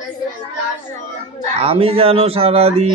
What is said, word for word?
আমি যেন সারাদিন